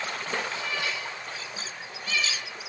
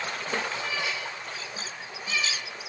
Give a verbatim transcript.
(no speech)